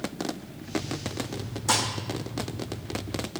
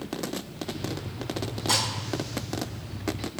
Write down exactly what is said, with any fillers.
(no speech)